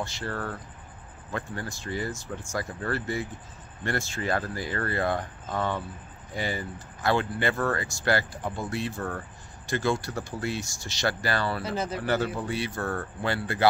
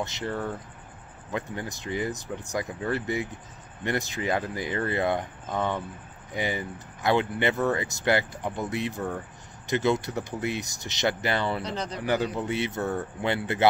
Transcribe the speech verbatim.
I'll share what the ministry is, but it's like a very big ministry out in the area. Um, and I would never expect a believer to go to the police to shut down another, another believer. believer when the God